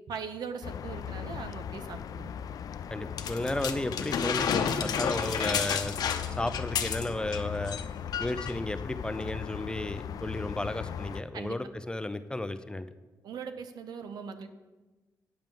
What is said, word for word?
இதோட சத்து இருக்கிறாரு, அவங்க அப்படியே சாப்பிடுவோம். கண்டிப்பாக இவ்வளோ நேரம் வந்து எப்படி குழந்தைங்களுக்கு சத்தான உணவுகளை சாப்பிட்றதுக்கு என்னென்ன முயற்சி நீங்கள் எப்படி பண்ணீங்கன்னு சொல்லி சொல்லி ரொம்ப அழகாக சொன்னீங்க. உங்களோட கண்டிப்பா. பேசுனதில் மிக்க மகிழ்ச்சி. நன்றி. உங்களோட பேசுனதுல ரொம்ப மகிழ்ச்சி.